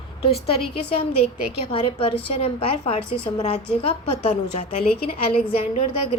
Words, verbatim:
तो इस तरीके से हम देखते हैं कि हमारे पर्शियन एम्पायर फारसी साम्राज्य का पतन हो जाता है। लेकिन अलेक्जेंडर द